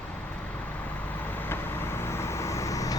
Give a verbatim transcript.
(no speech)